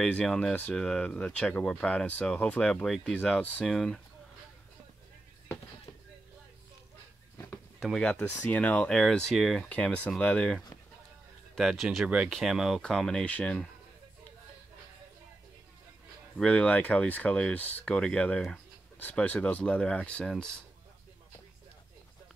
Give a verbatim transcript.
crazy on this, or the, the checkerboard pattern. So hopefully I'll break these out soon. Then we got the C N L Airs here, canvas and leather. That gingerbread camo combination. Really like how these colors go together, especially those leather accents.